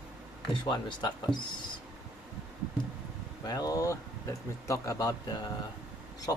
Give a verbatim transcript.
Which one will start first? Well, let me talk about the